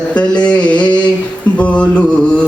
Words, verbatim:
बोलू